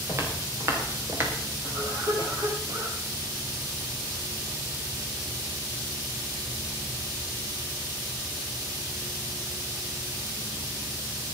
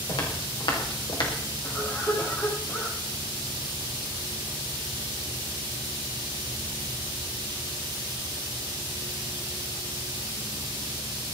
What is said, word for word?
(no speech)